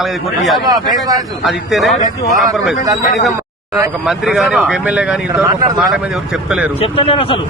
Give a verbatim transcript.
అది ఇస్తేనే కాంప్రమైజ్. కనీసం ఒక మంత్రి గానీ ఒక ఎమ్మెల్యే గానీ ఇంతవరకు ఒక మాట మీద ఎవరు చెప్తలేరు చెప్తలేరు అసలు.